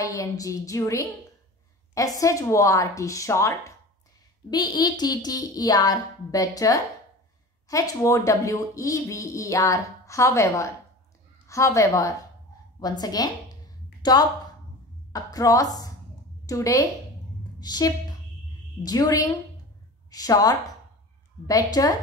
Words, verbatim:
ing during, short short, better better, however however however. Once again, top, across, today, ship, during, short, better,